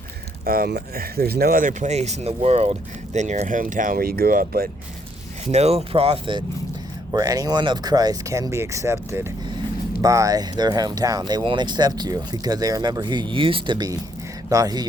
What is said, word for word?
Um, there's no other place in the world than your hometown where you grew up, but no prophet or anyone of Christ can be accepted by their hometown. They won't accept you because they remember who you used to be, not who you